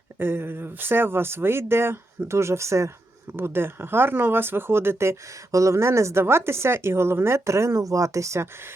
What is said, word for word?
Все у вас вийде, дуже все буде гарно у вас виходити. Головне не здаватися і головне тренуватися.